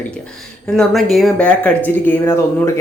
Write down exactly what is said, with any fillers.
അടിക്കുക എന്ന് പറഞ്ഞാൽ ഗെയിം ബാക്ക് അടിച്ചിട്ട് ഗെയിമിനകത്ത് ഒന്നുകൂടെ